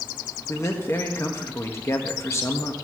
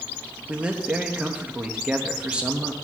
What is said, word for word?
We lived very comfortably together for some months.